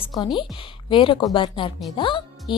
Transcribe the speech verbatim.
తీసుకొని వేరొక బర్నర్ మీద ఈ